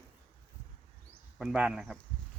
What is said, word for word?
บ้านๆนะครับ